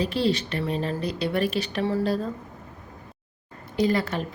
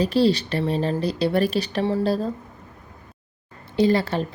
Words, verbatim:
అందరికీ ఇష్టమేనండి, ఎవరికి ఇష్టం ఉండదు. ఇలా కలిపి